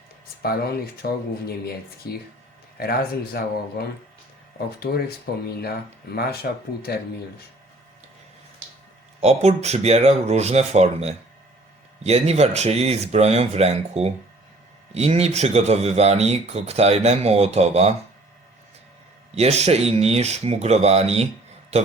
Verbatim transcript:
spalonych czołgów niemieckich razem z załogą, o których wspomina marszał Putermilch. Opór przybierał różne formy. Jedni walczyli z bronią w ręku, inni przygotowywali koktajle Mołotowa, jeszcze inni szmugrowali